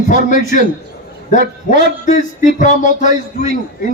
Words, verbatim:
information that what this Tipra Motha is doing in